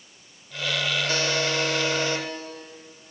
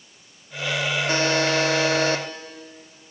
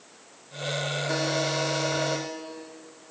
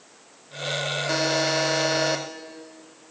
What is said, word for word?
(no speech)